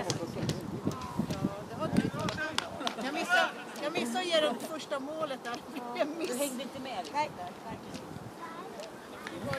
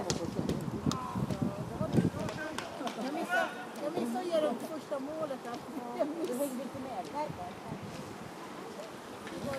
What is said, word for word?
Jag missade, jag missade att ge dem första målet där. Du hängde inte med? Nej.